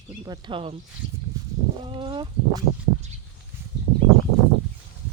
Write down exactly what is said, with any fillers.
คุณบัวทองโอ้